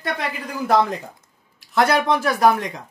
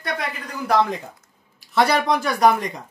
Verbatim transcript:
একটা প্যাকেটে দেখুন দাম লেখা হাজার পঞ্চাশ দাম লেখা।